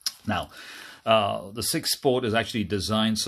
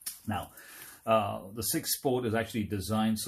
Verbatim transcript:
Now, uh, the sixth sport is actually designed